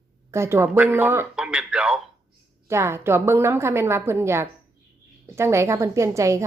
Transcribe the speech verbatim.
ก็จอบเบิ่งเนาะคอมเมนต์เดี๋ยวจ้าจอบเบิ่งนำค่ะแม่นว่าเพิ่นอยากจังได๋ค่ะเพิ่นเปลี่ยนใจ